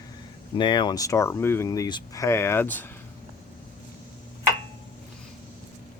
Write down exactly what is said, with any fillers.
now and start removing these pads.